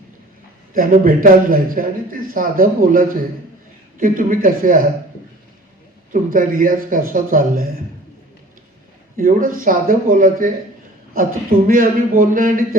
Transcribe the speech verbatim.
त्यांना भेटायला जायचं आणि ते साधं बोलायचे की तुम्ही कसे आहात, तुमचा रियाज कसा चालला आहे, एवढं साधं बोलायचे. आता तुम्ही आम्ही बोलणं आणि